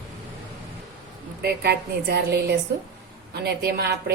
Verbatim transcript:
આપણે કાચની જાર લઈ લેશું અને તેમાં આપણે